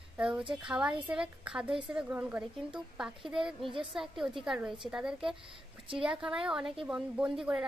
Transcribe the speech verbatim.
হচ্ছে খাবার হিসেবে খাদ্য হিসেবে গ্রহণ করে। কিন্তু পাখিদের নিজস্ব একটি অধিকার রয়েছে, তাদেরকে চিড়িয়াখানায় অনেকেই বন্দি করে